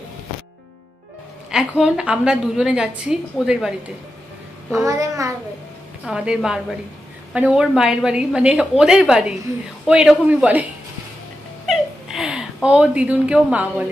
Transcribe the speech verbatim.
এখন আমরা দুজনে যাচ্ছি ওদের বাড়িতে, আমাদের মার বাড়ি, আমাদের মার বাড়ি মানে ওর মায়ের বাড়ি মানে ওদের বাড়ি, ও এরকমই বলে, ও দিদুনকেও মা বলে।